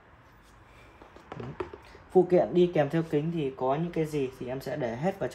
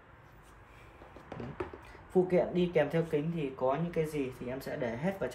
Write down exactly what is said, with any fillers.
Phụ kiện đi kèm theo kính thì có những cái gì thì em sẽ để hết vào